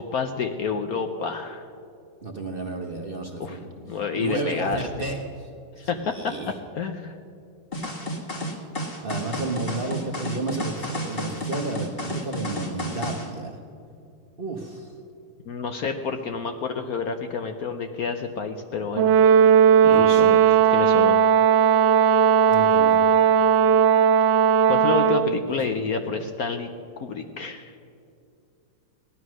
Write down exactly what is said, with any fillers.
Copas de Europa. No tengo ni la menor idea, yo no sé. Uf, nueve y de pegar. Y... Además del mundial, que yo más Uf. No sé porque no me acuerdo geográficamente dónde queda ese país, pero bueno. Ruso, que me sonó. ¿Cuál fue la última película dirigida por Stanley Kubrick?